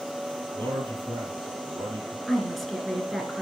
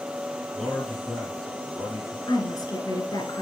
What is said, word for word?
I must get rid of that.